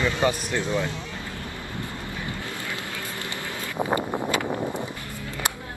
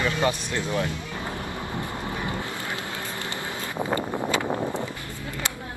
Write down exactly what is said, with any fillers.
Across the stays away.